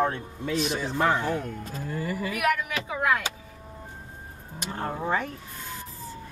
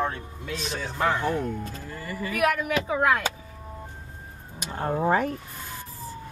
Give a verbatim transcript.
already made up his mind. Home. Mm-hmm. You gotta make it right. All right.